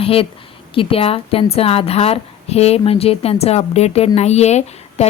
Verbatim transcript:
आहेत की त्या त्यांचं आधार हे म्हणजे त्यांचं अपडेटेड नाही आहे, त्या